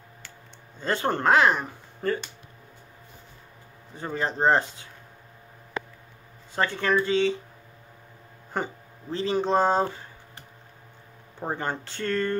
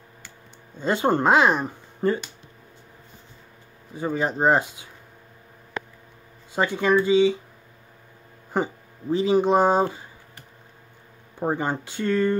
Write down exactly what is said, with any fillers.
This one's mine. So we got the rest. Psychic Energy. Weeding Glove. Porygon two.